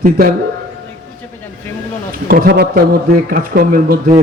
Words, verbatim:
চিন্তার কথাবার্তার মধ্যে, কাজকর্মের মধ্যে